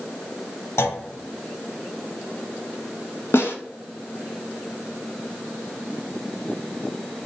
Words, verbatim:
(no speech)